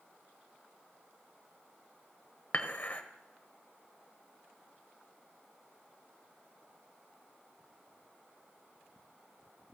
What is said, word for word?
(no speech)